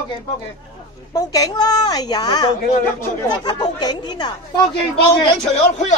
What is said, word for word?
報警報警報警啦！哎呀，即刻報警添啊！報警報警，除咗區人。